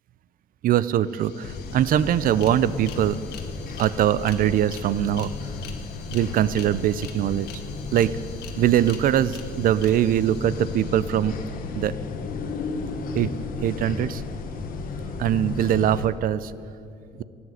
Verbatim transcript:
You are so true. And sometimes I wonder people a thou- hundred years from now will consider basic knowledge. Like, will they look at us the way we look at the people from the eight eight hundreds? And will they laugh at us